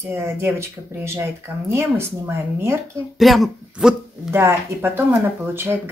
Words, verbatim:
Девочка приезжает ко мне, мы снимаем мерки. Прям вот? Да, и потом она получает